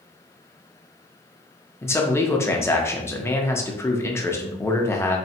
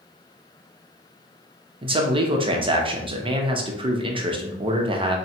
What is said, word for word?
In some legal transactions, a man has to prove interest in order to have